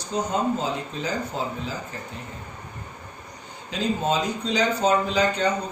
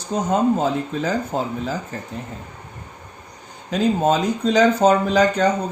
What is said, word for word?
उसको हम molecular formula कहते हैं। यानी मॉलिक्यूलर फॉर्मूला क्या होगा?